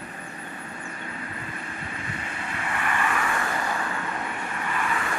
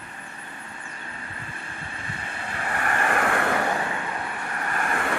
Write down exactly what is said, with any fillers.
(no speech)